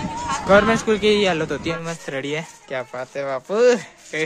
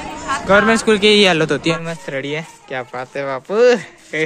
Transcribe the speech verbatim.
Government school की ये हालत होती है। मस्त रेडी है, क्या बात है बापू।